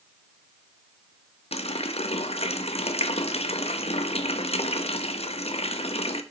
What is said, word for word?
(no speech)